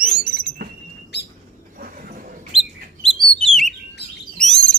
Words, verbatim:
(no speech)